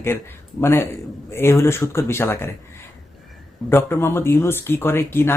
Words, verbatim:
মানে এই হলো সুদখোর বিশাল আকারে। ডক্টর মোহাম্মদ ইউনূস কি করে কি না